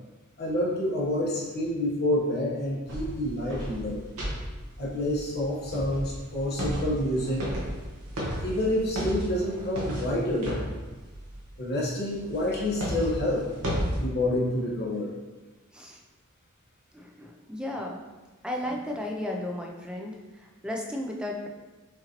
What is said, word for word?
I learned to avoid screen before bed and keep the light low. I play soft sounds or simple music, even if sleep doesn't come right away. Resting quietly still helps the body to recover. Yeah, I like that idea though, my friend. Resting without